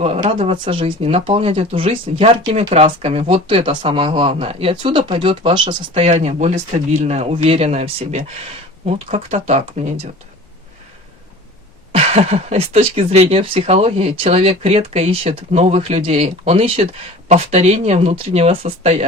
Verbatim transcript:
радоваться жизни, наполнять эту жизнь яркими красками. Вот это самое главное. И отсюда пойдет ваше состояние более стабильное, уверенное в себе. Вот как-то так мне идет. С точки зрения психологии, человек редко ищет новых людей. Он ищет повторение внутреннего состояния.